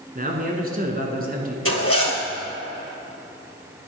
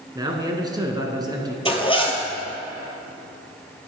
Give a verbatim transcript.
Now he understood about those empty...